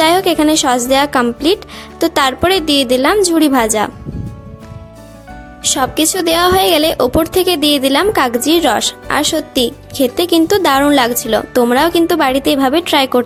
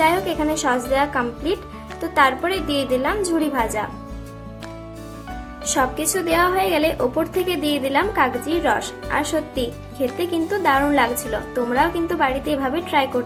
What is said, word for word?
যাই হোক এখানে সস দেওয়া কমপ্লিট। তো তারপরে দিয়ে দিলাম ঝুরি ভাজা। সব কিছু দেওয়া হয়ে গেলে ওপর থেকে দিয়ে দিলাম কাগজির রস। আর সত্যি খেতে কিন্তু দারুণ লাগছিল। তোমরাও কিন্তু বাড়িতে এভাবে ট্রাই করতে